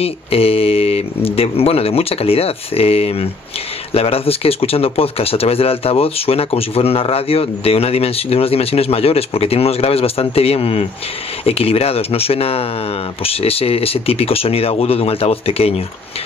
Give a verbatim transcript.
eh, de, bueno, de mucha calidad. Eh, la verdad es que escuchando podcast a través del altavoz suena como si fuera una radio de, una dimensión, de unas dimensiones mayores, porque tiene unos graves bastante bien equilibrados, no suena pues ese, ese típico sonido agudo de un altavoz pequeño.